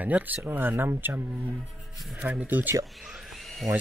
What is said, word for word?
Nhất sẽ là năm trăm hai mươi tư triệu. Ngoài